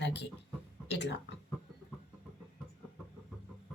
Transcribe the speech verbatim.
నాకి ఇట్లా